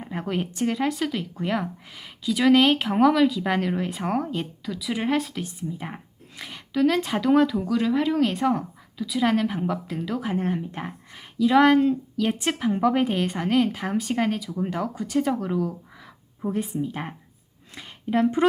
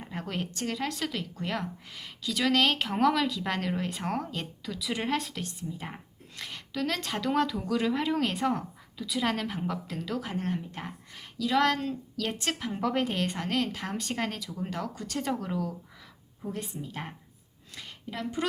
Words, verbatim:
라고 예측을 할 수도 있고요. 기존의 경험을 기반으로 해서 도출을 할 수도 있습니다. 또는 자동화 도구를 활용해서 도출하는 방법 등도 가능합니다. 이러한 예측 방법에 대해서는 다음 시간에 조금 더 구체적으로 보겠습니다. 이런 프로